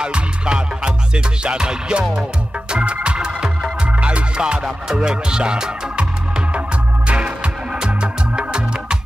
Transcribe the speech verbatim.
I'll record conception, yo. I father correction.